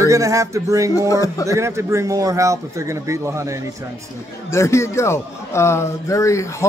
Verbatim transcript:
They're going to have to bring more. They're going to have to bring more help if they're going to beat La Junta anytime soon. There you go. Uh, very hard.